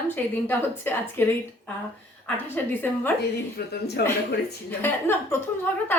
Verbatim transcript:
সেই দিনটা হচ্ছে আজকের এই আঠাশে ডিসেম্বর, যেদিন প্রথম ঝগড়া করেছিল। না, প্রথম ঝগড়া